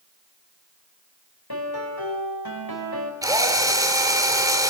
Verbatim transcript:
(no speech)